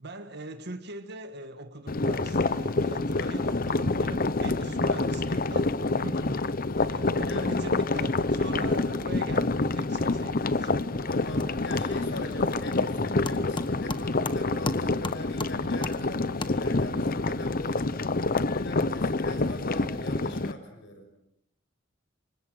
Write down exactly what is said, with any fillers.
Ben e, Türkiye'de e, okudum mühendislik. E, endüstri mühendisliği alanında. Yani bitirdik. Sonra buraya geldim. Endüstri sektörü. Ya şey soracağım. Endüstri mühendisliğinde kullanımda bazı icatlar